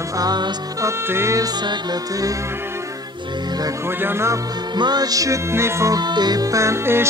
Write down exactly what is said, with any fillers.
az a térszegletén. Félek, hogy a nap majd sütni fog éppen, és